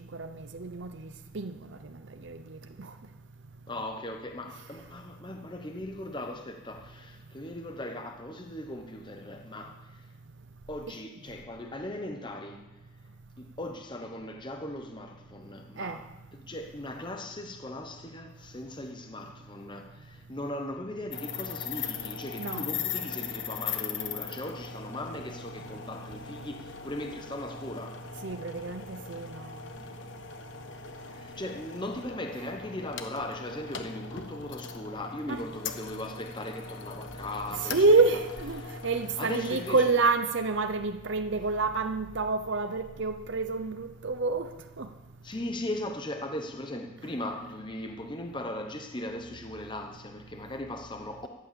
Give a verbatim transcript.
ancora al mese, quindi molti ci spingono a rimandarglielo indietro. Ah, ok, ok, ma, ma, ma, ma che mi hai ricordato, aspetta, che mi hai ricordato che a proposito dei computer, ma oggi, cioè quando alle elementari, oggi stanno con, già con lo smartphone, ma eh. c'è una classe scolastica senza gli smartphone. Non hanno proprio idea di che cosa significhi, cioè che no. tu non potevi sentire tua madre ogni ora, cioè oggi stanno mamme che so che contattano i figli pure mentre stanno a scuola. Sì, praticamente sì, no. Cioè non ti permette neanche di lavorare, cioè ad esempio prendi un brutto voto a scuola, io mi ricordo che dovevo aspettare che tornavo a casa. Sì, e stare lì invece... con l'ansia, mia madre mi prende con la pantofola perché ho preso un brutto voto. Sì, sì, esatto, cioè adesso per esempio prima dovevi un pochino imparare a gestire, adesso ci vuole l'ansia perché magari passavano